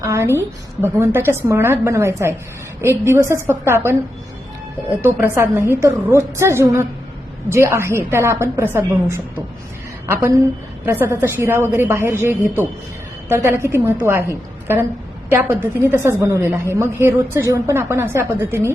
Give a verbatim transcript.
आणि भगवंताच्या स्मरणात बनवायचा आहे। एक दिवसच फक्त आपण तो प्रसाद नाही तर रोजच्या जीवनात जे आहे त्याला आपण प्रसाद बनवू शकतो। आपण प्रसादाचा शिरा वगैरे बाहेर जे घेतो तर त्याला किती महत्व आहे, कारण त्या पद्धतीने तसंच बनवलेलं आहे। मग हे रोजचं जेवण पण आपण अशा पद्धतीने